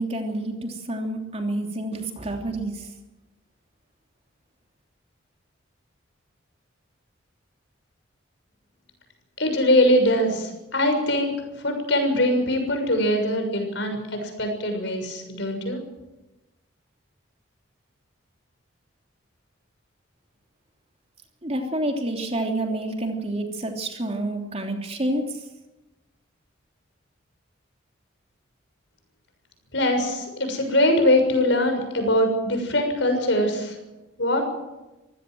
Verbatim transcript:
can lead to some amazing discoveries. It really does. I think food can bring people together in unexpected ways, don't you? Definitely, sharing a meal can create such strong connections. Plus, it's a great way to learn about different cultures. What